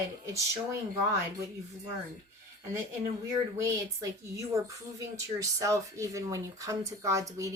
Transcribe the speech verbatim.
It's showing God what you've learned. And then in a weird way, it's like you are proving to yourself, even when you come to God's waiting